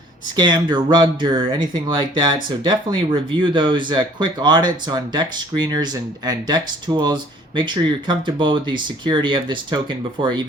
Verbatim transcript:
scammed or rugged or anything like that. So definitely review those uh, quick audits on DEX screeners and, and DEX tools. Make sure you're comfortable with the security of this token before even